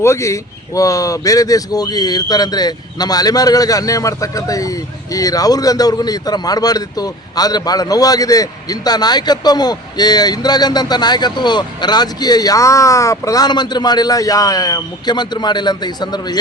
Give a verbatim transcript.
ಹೋಗಿ ಬೇರೆ ದೇಶಕ್ಕೆ ಹೋಗಿ ಇರ್ತಾರೆ ಅಂದರೆ ನಮ್ಮ ಅಲೆಮಾರಿಗಳಿಗೆ ಅನ್ಯಾಯ ಮಾಡ್ತಕ್ಕಂಥ ಈ ಈ ರಾಹುಲ್ ಗಾಂಧಿ ಅವ್ರಿಗೂ ಈ ಥರ ಮಾಡಬಾರ್ದಿತ್ತು. ಆದರೆ ಭಾಳ ನೋವಾಗಿದೆ. ಇಂಥ ನಾಯಕತ್ವವು ಇಂದಿರಾ ಗಾಂಧಿ ಅಂತ ನಾಯಕತ್ವ ರಾಜಕೀಯ ಯಾ ಪ್ರಧಾನಮಂತ್ರಿ ಮಾಡಿಲ್ಲ, ಯಾ ಮುಖ್ಯಮಂತ್ರಿ ಮಾಡಿಲ್ಲ ಅಂತ ಈ ಸಂದರ್ಭ